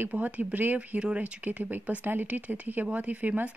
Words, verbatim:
एक बहुत ही brave hero रह चुके थे, एक पर्सनालिटी थे, ठीक है, बहुत ही फेमस।